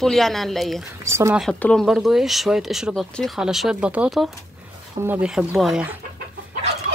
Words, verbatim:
طول يعني هنلاقيها. بس انا هحط لهم برضو ايه شويه قشر بطيخ على شويه بطاطا، هما بيحبوها يعني.